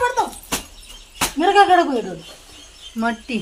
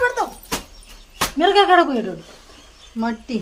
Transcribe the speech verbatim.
మిరకాయ కడుగు మట్టి